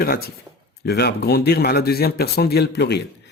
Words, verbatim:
impératif. Le verbe grandir مع la deuxième personne ديال pluriel.